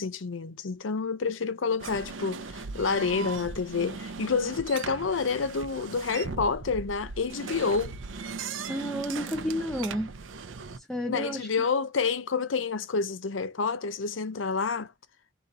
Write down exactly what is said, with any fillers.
sentimento. Então eu prefiro colocar, tipo, lareira na T V. Inclusive tem até uma lareira do, do Harry Potter na H B O. Ah, eu nunca vi, não. Sério, na H B O tem, como tem as coisas do Harry Potter, se você entrar lá,